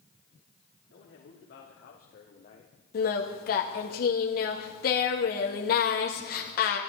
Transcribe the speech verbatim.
Mocha and Chino, they're really nice. I